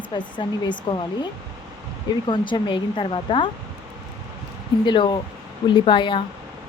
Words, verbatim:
Spices అన్నీ వేసుకోవాలి. ఇవి కొంచెం వేగిన తర్వాత ఇందులో ఉల్లిపాయ,